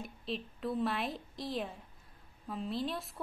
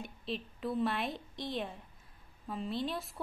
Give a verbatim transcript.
it to my ear. Mummy ने उसको